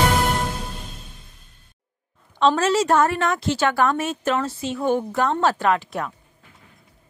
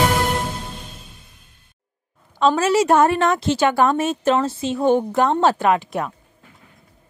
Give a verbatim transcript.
અમરેલી ધારીના ખીચા ગામે ત્રણ સિંહો ગામમાં ત્રાટક્યા।